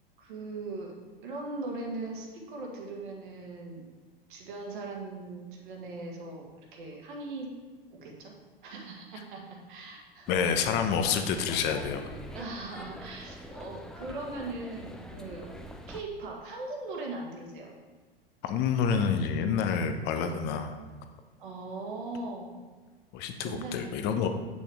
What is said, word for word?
그런 노래는 스피커로 들으면은 주변 사람 주변에서 이렇게 항의 오겠죠? 네, 사람 없을 때 들으셔야 돼요. 어, 그러면은 그 케이팝 한국 노래는 안 들으세요? 한국 노래는 이제 옛날 발라드나 어, 뭐 히트곡들 뭐 옛날에 이런 거